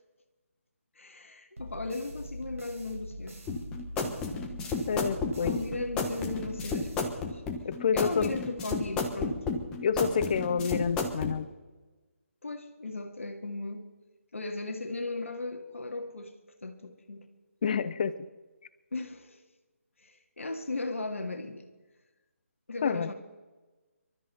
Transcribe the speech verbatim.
Papá, olha, eu não consigo lembrar o nome do senhor. Uh, pois. Almirante não sei das coisas. Depois é o Almirante do Código, pronto. Eu só sei que é o Almirante, mas não. Pois, exato, é como eu. Aliás, eu nem, sei, nem lembrava qual era o posto, portanto estou pior. É o senhor lá da Marinha. Ah,